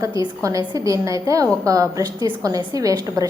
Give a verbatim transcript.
తీసుకొనేసి దీన్ని అయితే ఒక బ్రష్ తీసుకొనేసి వేస్ట్ బ్రష్